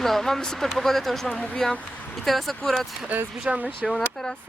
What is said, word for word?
No, mamy super pogodę, to już wam mówiłam. I teraz akurat e, zbliżamy się na tarasy.